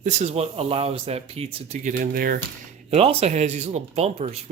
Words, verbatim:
This is what allows that pizza to get in there. It also has these little bumpers